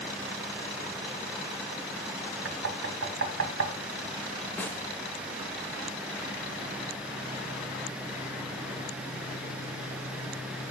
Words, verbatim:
(no speech)